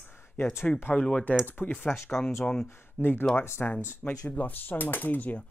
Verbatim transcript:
yeah, two Polaroid there to put your flash guns on. Need light stands. Makes your life so much easier.